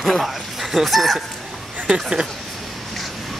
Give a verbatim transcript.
God.